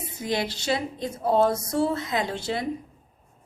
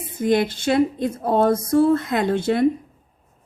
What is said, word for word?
reaction is also halogen